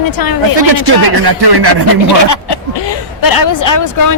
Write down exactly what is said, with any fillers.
the time of the I think Atlanta it's good trial. That you're not doing that anymore. Yeah. But I was I was growing